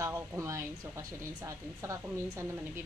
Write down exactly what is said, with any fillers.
ako kumain. So, kasya din sa atin. Saka kung minsan naman,